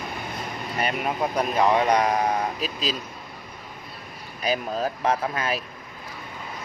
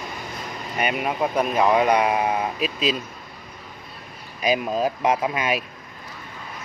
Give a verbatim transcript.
Em nó có tên gọi là Xtin M S ba tám hai.